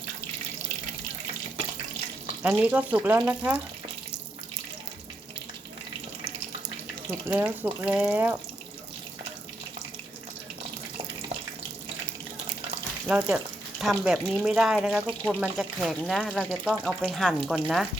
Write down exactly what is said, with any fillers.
อันนี้ก็สุกแล้วนะคะสุกแล้วสุกแล้วเราจะทำแบบนี้ไม่ได้นะคะทุกคนมันจะแข็งนะเราจะต้องเอาไปหั่นก่อนนะ